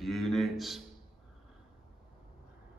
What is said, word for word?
units,